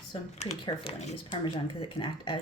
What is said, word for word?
So I'm pretty careful when I use Parmesan because it can act as